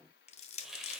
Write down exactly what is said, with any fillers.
(no speech)